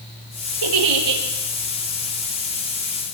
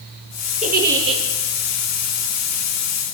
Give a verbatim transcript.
(no speech)